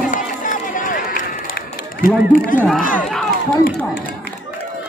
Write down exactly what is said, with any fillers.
Selanjutnya Faisal.